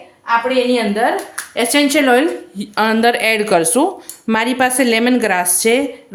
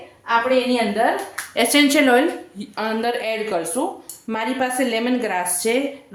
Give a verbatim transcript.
આપણે એની અંદર essential oil અંદર એડ કરશું. મારી પાસે લેમન ગ્રાસ છે,